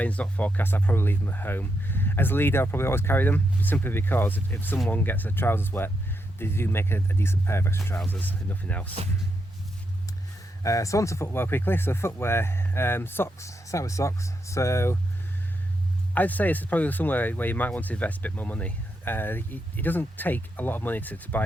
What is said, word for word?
It's not forecast, I'll probably leave them at home. As a leader, I'll probably always carry them, simply because if, if someone gets their trousers wet, they do make a, a decent pair of extra trousers, if nothing else. Uh, so on to footwear quickly. So footwear, um, socks, start with socks. So I'd say this is probably somewhere where you might want to invest a bit more money. Uh, it doesn't take a lot of money to, to buy